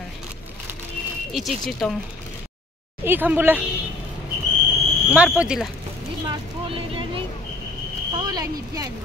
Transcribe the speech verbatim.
इचिक चितों ई खम्बुला मार पो दिला